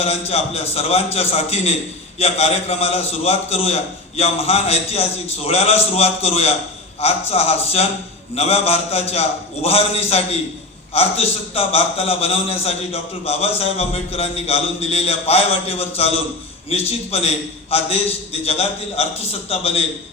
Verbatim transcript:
आपल्या सर्वांच्या साथीने या कार्यक्रमाला सुरुवात करूया, या महान ऐतिहासिक सोहळ्याला सुरुवात करूया। आजचा हा क्षण नव्या भारताच्या उभारणीसाठी, अर्थसत्ता भारताला बनवण्यासाठी डॉक्टर बाबासाहेब आंबेडकरांनी घालून दिलेल्या पायवाटेवर चालून निश्चितपणे हा देश जगातील अर्थसत्ता बनेल।